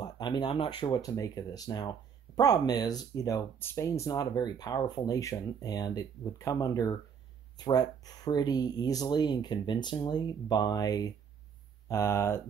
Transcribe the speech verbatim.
But, I mean, I'm not sure what to make of this. Now, the problem is, you know, Spain's not a very powerful nation, and it would come under threat pretty easily and convincingly by uh,